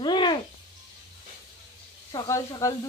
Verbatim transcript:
সকাল সকাল